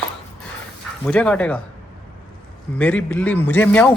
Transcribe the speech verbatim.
मुझे काटेगा? मेरी बिल्ली मुझे म्याऊं